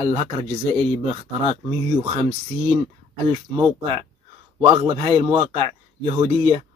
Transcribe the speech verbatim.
الهاكر الجزائري باختراق مئة وخمسين ألف موقع، وأغلب هاي المواقع يهودية